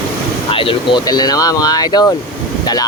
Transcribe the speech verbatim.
Idol Kotel na naman mga idol. Dala